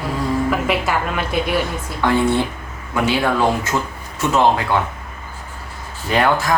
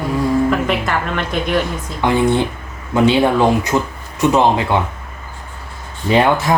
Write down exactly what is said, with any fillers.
มันไปกลับแล้วมันจะเยอะนี่สิเอาอย่างนี้วันนี้เราลงชุดชุดรองไปก่อนแล้วถ้า